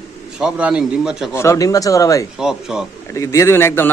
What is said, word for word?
সব রানিং ডিম বাচ্চা করা, সব ডিম বাচ্চা করা ভাই, সব সব। এটা কি দিয়ে দিবেন একদম?